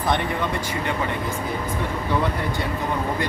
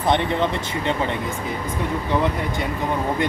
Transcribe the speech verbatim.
सारी जगह पे छींटे पड़ेंगे इसके। इसका जो कवर है चैन कवर वो भी